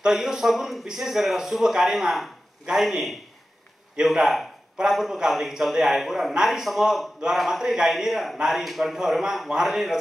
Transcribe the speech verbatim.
त यो सगुन विशेष गरेर शुभ कार्यमा गाइने एउटा परापूर्व कालदेखि चल्दै आएको र नारी समूहद्वारा मात्रै गाइने र नारी कण्ठहरूमा उहाँहरूले